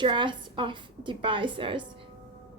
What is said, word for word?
stress of devices.